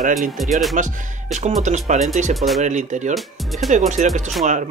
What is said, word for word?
El interior, es más, es como transparente y se puede ver el interior. Hay gente que considera que esto es un arma